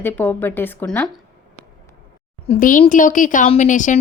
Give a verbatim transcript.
ఇది పోపు పెట్టేసుకున్నా. దీంట్లోకి కాంబినేషన్